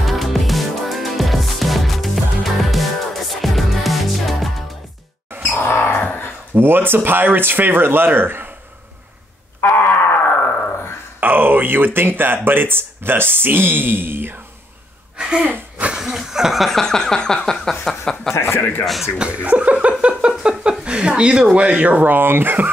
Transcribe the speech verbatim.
What's a pirate's favorite letter? R. Oh, you would think that, but it's the C. That could have gone two ways. Either way, you're wrong.